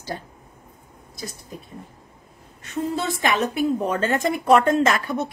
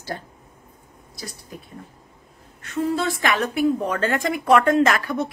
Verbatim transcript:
Chest দেখে নাও, সুন্দর scalping border আছে। আমি কটন দেখাবো